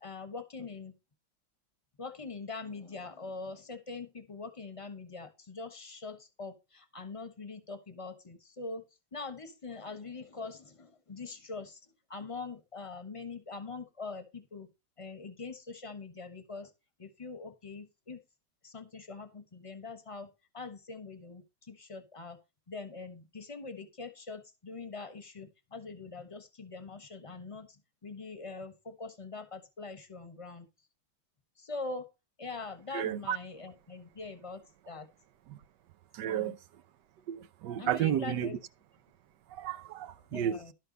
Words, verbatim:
uh, working in working in that media, or certain people working in that media, to just shut up and not really talk about it. So now this thing has really caused distrust among uh, many among uh, people uh, against social media, because they feel okay, if, if something should happen to them, that's how that's the same way they will keep shut uh, them, and the same way they kept shut during that issue, that's why they would have just keep their mouth shut and not really uh, focus on that particular issue on ground. So yeah, that's Yeah. my uh, idea about that. Yeah. I I'm I think really we've glad been able to. to. Yes. Yeah.